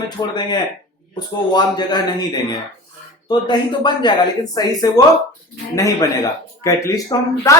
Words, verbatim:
छोड़ देंगे, उसको वार्म जगह नहीं देंगे तो दही तो बन जाएगा लेकिन सही से वो नहीं बनेगा। कैटलिस्ट को हम डाल